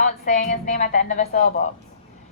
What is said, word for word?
saying his name at the end of a syllable.